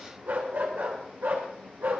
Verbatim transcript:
(no speech)